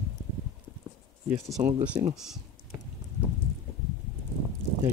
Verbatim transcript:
Y estos son los vecinos.